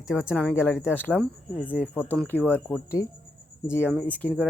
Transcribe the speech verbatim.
দেখতে পাচ্ছেন আমি গ্যালারিতে আসলাম, এই যে প্রথম কিউআর কোডটি জি আমি স্ক্যান করে